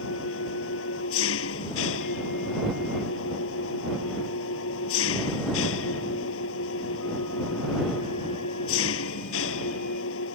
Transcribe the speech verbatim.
(no speech)